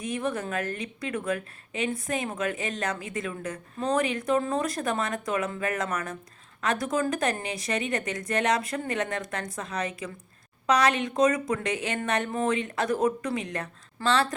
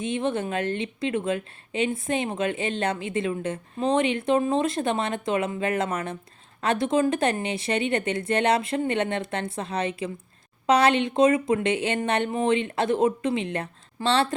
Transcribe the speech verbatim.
ജീവകങ്ങൾ, ലിപ്പിഡുകൾ, എൻസൈമുകൾ എല്ലാം ഇതിലുണ്ട്. മോരിൽ തൊണ്ണൂറ് ശതമാനത്തോളം വെള്ളമാണ്. അതുകൊണ്ട് തന്നെ ശരീരത്തിൽ ജലാംശം നിലനിർത്താൻ സഹായിക്കും. പാലിൽ കൊഴുപ്പുണ്ട്, എന്നാൽ മോരിൽ അത് ഒട്ടുമില്ല. മാത്രം